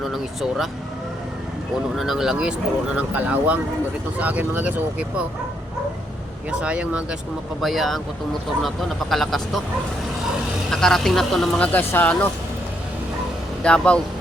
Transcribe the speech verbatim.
Puno ng itsura, puno na ng langis, puno na ng kalawang. Pero ito sa akin mga guys, okay pa oh. Kaya sayang mga guys kung mapabayaan ko itong motor na to. Napakalakas to. Nakarating na to ng mga guys sa ano, Davao.